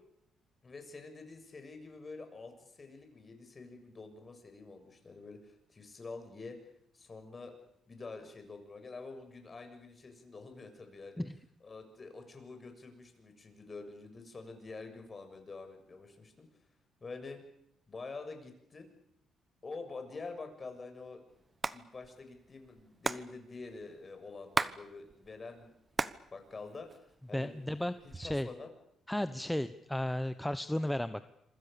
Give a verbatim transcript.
Ve senin dediğin seri gibi böyle altı serilik mi yedi serilik bir dondurma serim olmuştu. Hani böyle Twister al ye sonra bir daha şey dondurma gel ama bugün aynı gün içerisinde olmuyor tabii yani. O çubuğu götürmüştüm üçüncü dördüncü de sonra diğer gün falan böyle devam etmeye başlamıştım. Böyle bayağı da gitti. O diğer bakkalda hani o ilk başta gittiğim değildi diğeri olan böyle veren bakkalda. Be, hani de bak şey. Basmadan, ha şey karşılığını veren bak.